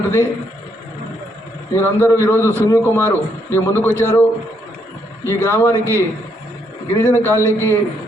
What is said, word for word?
మీరందరూ ఈరోజు సునీల్ కుమార్ మీ ముందుకు వచ్చారు. ఈ గ్రామానికి గిరిజన కాలనీకి